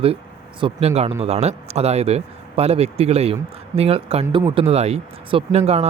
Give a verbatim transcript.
അത് സ്വപ്നം കാണുന്നതാണ്. അതായത് പല വ്യക്തികളെയും നിങ്ങൾ കണ്ടുമുട്ടുന്നതായി സ്വപ്നം കാണാൻ